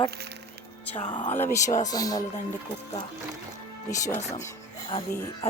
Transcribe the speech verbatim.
చాలా విశ్వాసం కలదండి కుక్క. విశ్వాసం అది